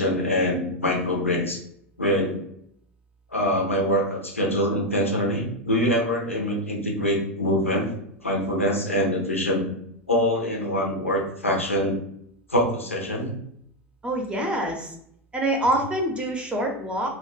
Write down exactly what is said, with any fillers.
and micro breaks with uh, my workout schedule intentionally. Do you ever integrate movement, mindfulness, and nutrition all in one work fashion focus session? Oh, yes. And I often do short walks